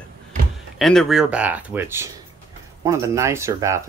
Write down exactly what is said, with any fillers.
And the rear bath, which one of the nicer bathrooms.